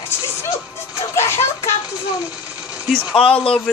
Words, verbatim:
Look at helicopters on it. He's all over